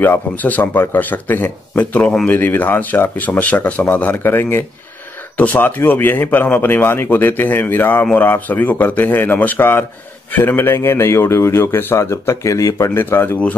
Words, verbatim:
आप हमसे संपर्क कर सकते हैं। मित्रों, हम विधि विधान से आपकी समस्या का समाधान करेंगे। तो साथियों, अब यहीं पर हम अपनी वाणी को देते हैं विराम और आप सभी को करते हैं नमस्कार। फिर मिलेंगे नई ऑडियो वीडियो के साथ। जब तक के लिए पंडित राजगुरु